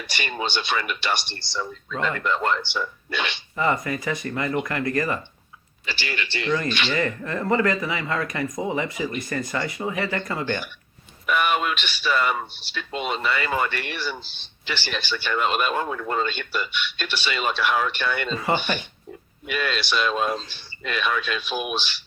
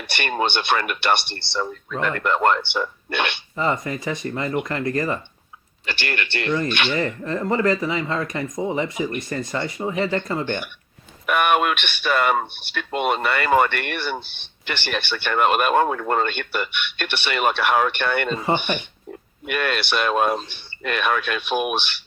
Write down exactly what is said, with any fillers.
Tim was a friend of Dusty's, so we, we right. met him that way. So yeah. Ah, fantastic, mate! It all came together. It did, it did. Brilliant, yeah. And what about the name Hurricane Four? Absolutely sensational. How'd that come about? Uh, we were just um, spitballing name ideas, and Jesse actually came up with that one. We wanted to hit the hit the scene like a hurricane, and right. yeah, so um, yeah, Hurricane Four was